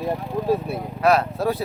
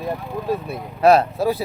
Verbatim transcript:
यात कोणतेच नाही. हा सर्व